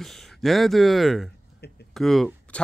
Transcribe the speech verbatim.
얘네들 그